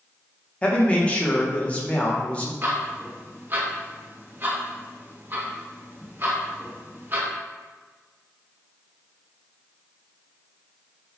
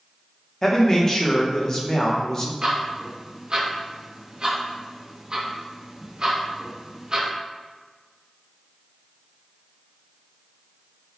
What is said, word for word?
Having made sure that his mouth was